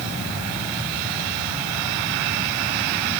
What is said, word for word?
(no speech)